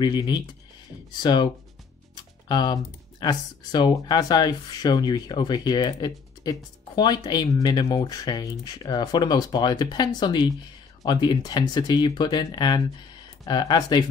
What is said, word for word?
really neat. So um, as so as I've shown you over here, it it's quite a minimal change uh, for the most part. It depends on the on the intensity you put in, and uh, as they've